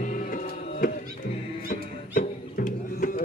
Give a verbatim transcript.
(no speech)